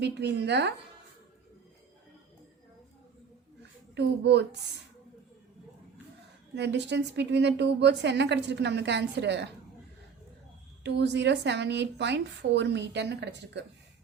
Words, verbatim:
between the two boats. The distance between the two boats enna kadachirukku namakku answer two thousand seventy-eight point four meter nu kadachirukku.